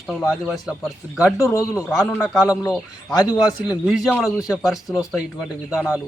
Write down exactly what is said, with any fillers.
రాష్ట్రంలో ఆదివాసీల పరిస్థితి గడ్డు రోజులు రానున్న కాలంలో ఆదివాసీల్ని మ్యూజియంలో చూసే పరిస్థితులు వస్తాయి ఇటువంటి విధానాలు.